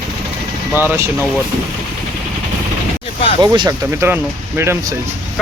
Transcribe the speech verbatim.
बाराशे नव्वद बघू शकता मित्रांनो, मिडियम साईज.